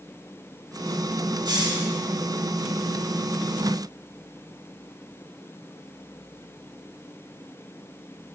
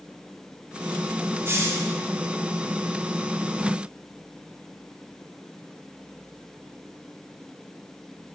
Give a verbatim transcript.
(no speech)